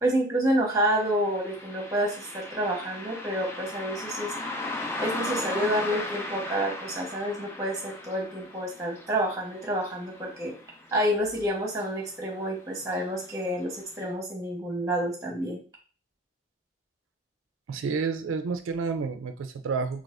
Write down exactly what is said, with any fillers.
pues, incluso enojado o de que no puedas estar trabajando, pero, pues, a veces es es necesario darle tiempo a cada cosa, ¿sabes? No puede ser todo el tiempo estar trabajando y trabajando porque ahí nos iríamos a un extremo y, pues, sabemos que los extremos en ningún lado están bien. Sí, es es más que nada me me cuesta trabajo